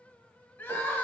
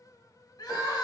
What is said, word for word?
(no speech)